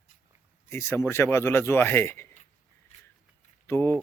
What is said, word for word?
समोरच्या बाजूला जो आहे तो